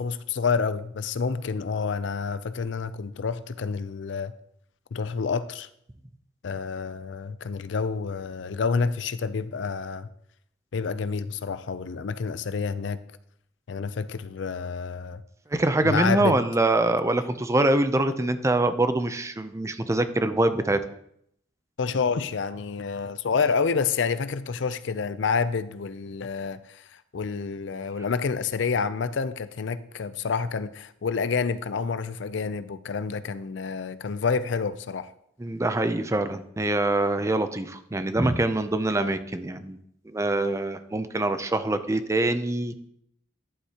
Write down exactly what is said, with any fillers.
بس كنت صغير قوي، بس ممكن اه انا فاكر ان انا كنت رحت كان ال... كنت رحت بالقطر. آه كان الجو الجو هناك في الشتاء بيبقى بيبقى جميل بصراحة، والأماكن الأثرية هناك. يعني أنا فاكر آه فاكر حاجة منها معابد. ولا ولا كنت صغير قوي لدرجة إن أنت برضو مش مش متذكر الفايب بتاعتها؟ طشاش يعني، آه، صغير قوي، بس يعني فاكر طشاش كده المعابد وال وال والأماكن الأثرية عامة كانت هناك بصراحة. كان والأجانب، كان أول مرة أشوف أجانب والكلام ده، كان آه، كان فايب حلوة بصراحة. ده حقيقي فعلا. هي هي لطيفة يعني، ده مكان من ضمن الأماكن يعني. آه، ممكن أرشح لك إيه تاني؟